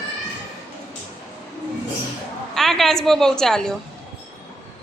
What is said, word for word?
આ કાચબો બહુ ચાલ્યો.